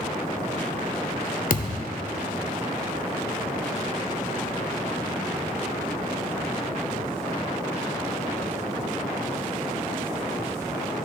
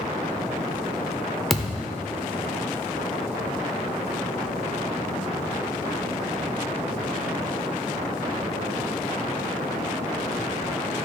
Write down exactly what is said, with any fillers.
(no speech)